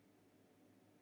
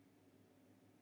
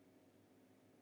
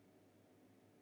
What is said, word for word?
(no speech)